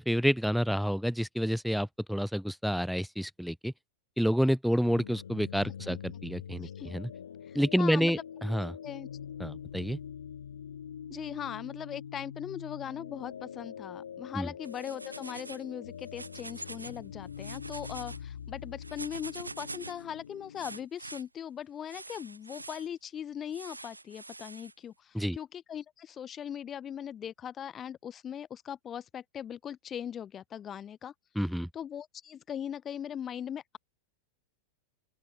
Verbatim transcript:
Favourite गाना रहा होगा जिसकी वज़ह से आपको थोड़ा-सा गुस्सा आ रहा है इस चीज़ को लेके, कि लोगों ने तोड़-मोड़ के उसको बेकार-सा कर दिया कहीं न कहीं, है ना? लेकिन हाँ, मैंने मतलब हाँ, जैसे हाँ, बताइए? जी, हाँ, मतलब एक टाइम पे ना मुझे वो गाना बहुत पसंद था। हुँ, हालाँकि बड़े होते तो हमारे थोड़े म्यूज़िक के टेस्ट चेंज होने लग जाते हैं, तो अ, बट बचपन में मुझे वो पसंद था, हालाँकि मैं उसे अभी भी सुनती हूँ, बट वो है ना कि वो वाली चीज़ नहीं आ पाती है, पता नहीं क्यों? जी, क्योंकि कहीं न कहीं सोशल मीडिया भी मैंने देखा था एंड उसमें उसका पर्सपेक्टिव बिल्कुल चेंज हो गया था गाने का, हुँ, हुँ, तो वो चीज़ कहीं न कहीं मेरे माइंड में